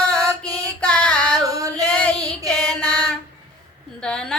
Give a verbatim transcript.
की काऊ लेके ना दाना